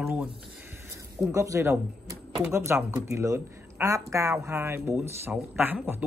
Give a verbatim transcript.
luôn. Cung cấp dây đồng, cung cấp dòng cực kỳ lớn, áp cao hai, bốn, sáu, tám quả